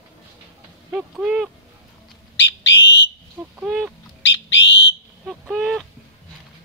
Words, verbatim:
Coucou. Coucou. Coucou.